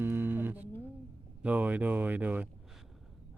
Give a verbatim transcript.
อืมโดยโดยโดย